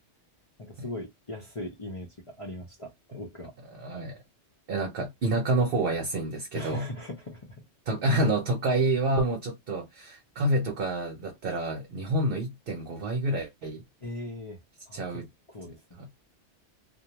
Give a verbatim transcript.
なんかすごい安いイメージがありました、僕は。はい。え、なんか、田舎の方は安いんですけど、と、あの、都会はもうちょっと、カフェとかだったら、日本のいってんごばいぐらいええ、あ、しちゃうっ結構ていうか、ですね。